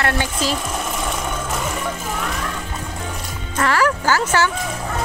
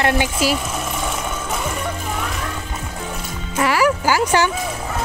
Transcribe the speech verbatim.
Lexi. Hả? Bán xong.